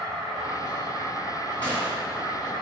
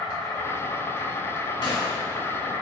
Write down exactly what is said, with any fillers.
(no speech)